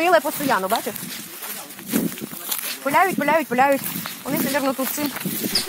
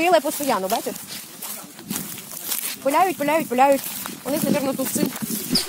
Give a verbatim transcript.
Пиле постійно, бачиш? Пиляють, пиляють, пиляють. Вони, мабуть, тут цим